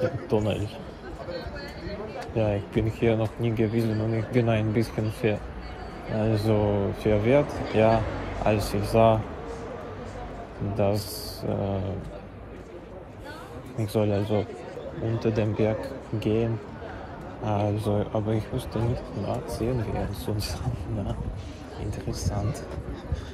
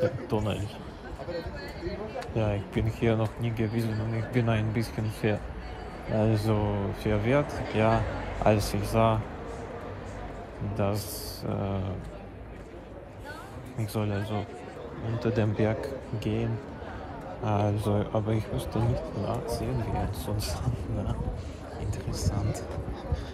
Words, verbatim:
tunneļi. Ja, ich bin hier noch nie gewesen und ich bin ein bisschen ver, also verwirrt, ja, als ich sah, dass äh, ich soll also unter dem Berg gehen, also, aber ich musste nicht nachsehen, wie es uns, na, interessant.